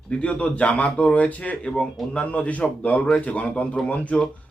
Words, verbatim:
দ্বিতীয়ত জামাতও রয়েছে এবং অন্যান্য যেসব দল রয়েছে, গণতন্ত্র মঞ্চ,